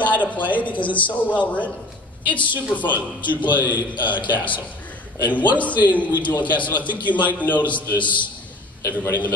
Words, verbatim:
how to play because it's so well written. It's super fun to play uh, Castle. And one thing we do on Castle, I think you might notice this, everybody in the